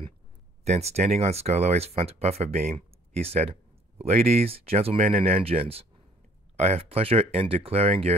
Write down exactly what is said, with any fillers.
Then, standing on Skarloey's front buffer beam, he said, "Ladies, gentlemen, and engines, I have pleasure in declaring your